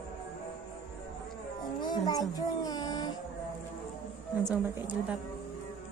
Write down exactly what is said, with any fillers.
Ini bajunya. Langsung pakai jilbab.